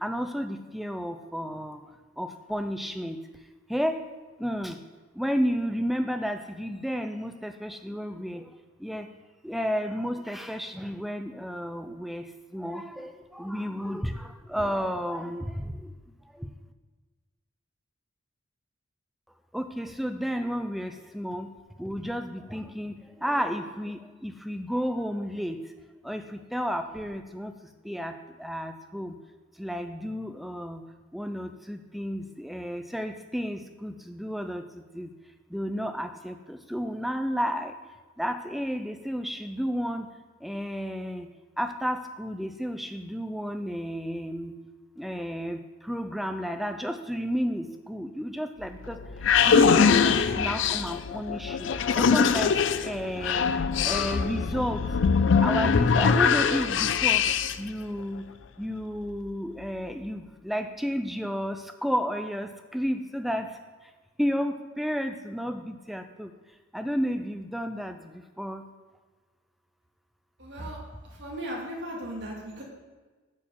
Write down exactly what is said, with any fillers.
and also the fear of uh, of punishment. Hey, mm, when you remember that if you then most especially when we're yeah, uh, most especially when uh, we're small, we would um okay, so then when we were small, we would just be thinking, ah, if we if we go home late, or if we tell our parents we want to stay at at home to like do uh one or two things, uh, sorry, stay in school to do one or two things, they will not accept us. So we'll not lie. That hey, they say we should do one uh, after school. They say we should do one. Um, uh, program like that just to remain in school. You just like because you don't want your parents to now come and punish you. Or sometimes uh, uh, results. Our result. I don't know if before you you uh, you like change your score or your script so that your parents will not beat you at home. I don't know if you've done that before. Well, for me, I've never done that because